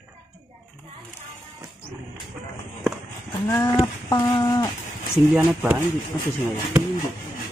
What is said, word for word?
Kenapa? Sing liane banget, apa sih ya?